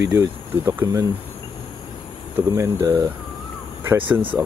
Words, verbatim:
video to document document the presence of